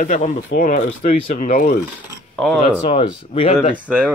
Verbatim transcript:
had that one before and it was thirty-seven dollars oh, for that size. We had that.